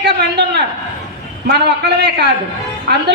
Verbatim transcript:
మంది ఉన్నారు, మనం ఒక్కడమే కాదు. అందులో